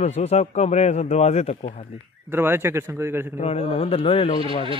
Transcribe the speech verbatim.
मंसूर साहब कमरे दरवाजे तक को खाली दरवाजे चेक कर सकते पुराने लोग दरवाजे